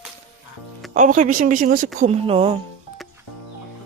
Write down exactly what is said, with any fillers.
Oh, bakit bising-bising ko sa kum, no?